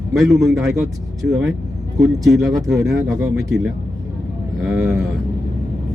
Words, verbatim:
ไม่รู้เมืองไทยก็เชื่อไหมคุณจีนเราก็เธอนะเราก็ไม่กินแล้วเออ